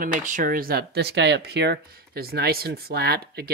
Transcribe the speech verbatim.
to make sure is that this guy up here is nice and flat again.